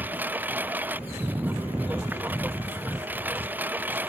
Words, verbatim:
(no speech)